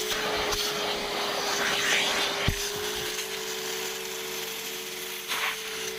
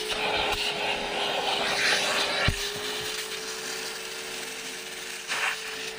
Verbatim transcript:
(no speech)